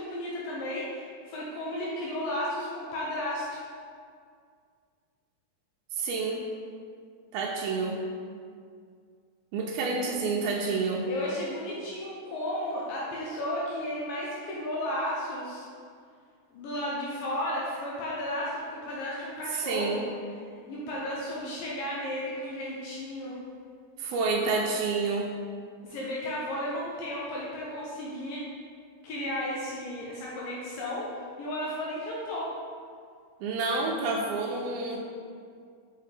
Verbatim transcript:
bonita também foi como ele criou laços com o padrasto. Sim, tadinho. Muito carentezinho, tadinho. Eu achei bonitinho como a pessoa que ele mais criou laços do lado de fora foi o padrasto, porque o padrasto tinha um cachorro. Sim. E o padrasto soube chegar nele com um jeitinho. Foi, tadinho. Você vê que a avó levou um tempo ali pra conseguir criar esse, essa conexão e o avô nem jantou. Não, o avô não...